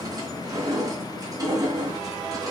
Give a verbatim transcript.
(no speech)